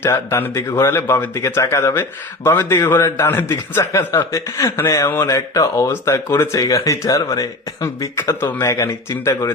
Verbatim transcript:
ডানের দিকে ঘোরালে বামের দিকে চাকা যাবে, বামের দিকে ঘোরালে ডানের দিকে চাকা যাবে, মানে এমন একটা অবস্থা করেছে গাড়িটার, মানে বিখ্যাত মেকানিক চিন্তা করে